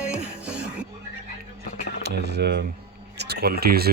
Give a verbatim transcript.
As um, its quality is